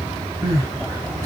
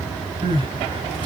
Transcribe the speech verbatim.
Hmm.